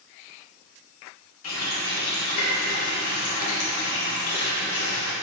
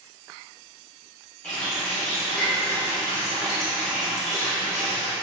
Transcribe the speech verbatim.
(no speech)